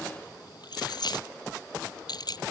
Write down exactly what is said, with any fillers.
(no speech)